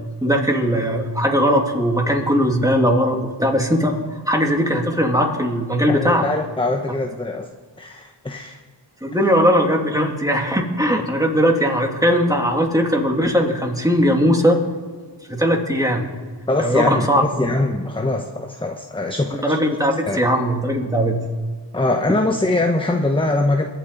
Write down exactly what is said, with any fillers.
داخل حاجه غلط ومكان كله زباله ورق وبتاع، بس انت حاجه زي دي كانت هتفرق معاك في المجال انت بتاعك. عارف عملت كده ازاي اصلا؟ صدقني والله انا لغايه دلوقتي يعني أنا لغايه دلوقتي يعني تخيل انت عملت ريكتال بالبريشر ل خمسين جاموسه في ثلاث ايام. خلاص يا رقم عم صعب. خلاص يا عم خلاص خلاص خلاص آه انت شكرا راجل شكرا بتاع بيتس يا آه, عم، انت راجل بتاع بيتس. اه انا بص ايه، انا الحمد لله لما جت